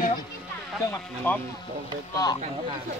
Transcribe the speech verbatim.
เครื่องมาพร้อม